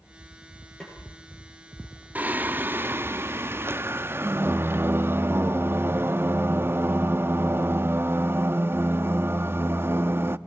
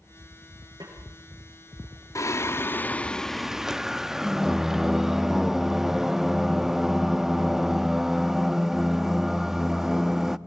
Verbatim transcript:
(no speech)